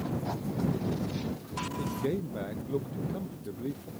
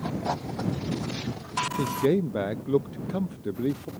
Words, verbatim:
His game bag looked comfortably full.